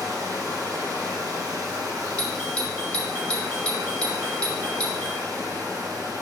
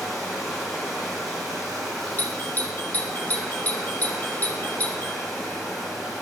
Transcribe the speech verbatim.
(no speech)